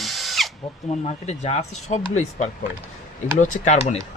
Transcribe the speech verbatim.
বর্তমান মার্কেটে যা আছে সবগুলো স্পার্ক করে, এগুলো হচ্ছে কার্বনের।